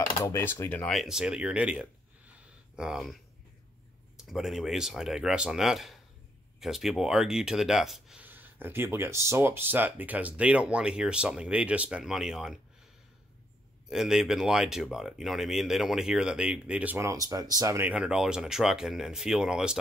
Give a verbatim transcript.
they'll basically deny it and say that you're an idiot. Um, but anyways, I digress on that, because people argue to the death, and people get so upset because they don't want to hear something they just spent money on, and they've been lied to about it. You know what I mean? They don't want to hear that they, they just went out and spent seven, eight hundred dollars on a truck and, and fuel and all this stuff.